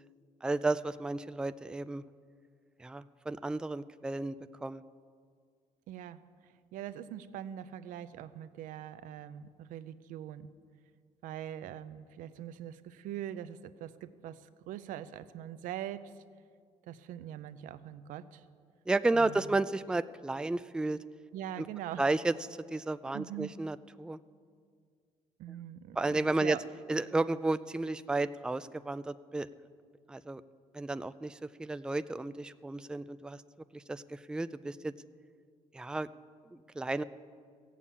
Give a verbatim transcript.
all das, was manche Leute eben, ja, von anderen Quellen bekommen. Ja. Ja, das ist 'n spannender Vergleich auch mit der, ähm, Religion, weil, ähm, vielleicht so 'n bisschen das Gefühl, dass es etwas gibt, was größer ist als man selbst, das finden ja manche auch in Gott. Ja, genau, dass Und man sich mal klein fühlt Ja, im genau. Vergleich jetzt zu dieser wahnsinnigen Mhm. Natur. Ja. Vor allen Hm, Dingen, das wenn ist man ja jetzt, äh, irgendwo ziemlich weit rausgewandert bi also, wenn dann auch nicht so viele Leute um dich rum sind und du hast wirklich das Gefühl, du bist jetzt, ja, 'n kleiner